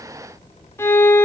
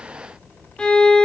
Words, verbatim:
(no speech)